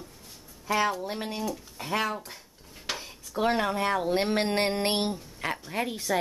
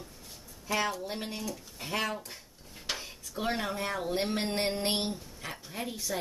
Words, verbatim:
how lemon, how, it's going on how lemony, how do you say